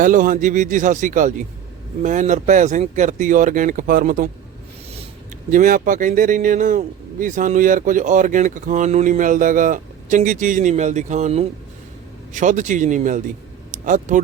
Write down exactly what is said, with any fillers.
Hello ਹਾਂਜੀ ਵੀਰ ਜੀ, ਸਤਿ ਸ਼੍ਰੀ ਅਕਾਲ ਜੀ। ਮੈਂ ਨਿਰਭੈ ਸਿੰਘ ਕਿਰਤੀ ਆਰਗੈਨਿਕ ਫਾਰਮ ਤੋਂ। ਜਿਵੇਂ ਆਪਾਂ ਕਹਿੰਦੇ ਰਹਿੰਦੇ ਨਾ ਵੀ ਸਾਨੂੰ ਯਾਰ ਕੁਝ ਆਰਗੈਨਿਕ ਖਾਣ ਨੂੰ ਨਹੀਂ ਮਿਲਦਾ ਗਾ, ਚੰਗੀ ਚੀਜ਼ ਨਹੀਂ ਮਿਲਦੀ ਖਾਣ ਨੂੰ, ਸ਼ੁੱਧ ਚੀਜ਼ ਨਹੀਂ ਮਿਲਦੀ। ਆ